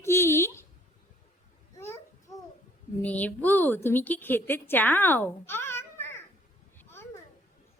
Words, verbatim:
কি নেবু? তুমি কি খেতে চাও?